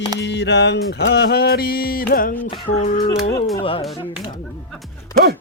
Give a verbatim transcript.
이랑 하리랑 홀로 아리랑